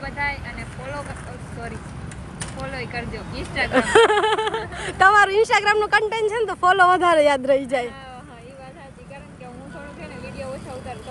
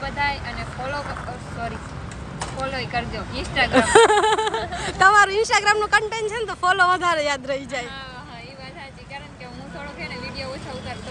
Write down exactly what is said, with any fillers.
બધાય અને follow sorry follow કરજો ઇન્સ્ટાગ્રામ તમારું ઇન્સ્ટાગ્રામ નું કન્ટેન્ટ છે ને તો ફોલો વધારે યાદ રહી જાય.